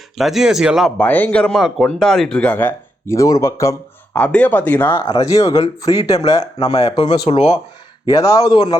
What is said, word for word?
ரஜினி ரசிகர்லாம் பயங்கரமாக கொண்டாடிட்டு இருக்காங்க. இது ஒரு பக்கம். அப்படியே பார்த்தீங்கன்னா ரஜினி அவர்கள் ஃப்ரீ டைமில் நம்ம எப்போவுமே சொல்லுவோம், ஏதாவது ஒரு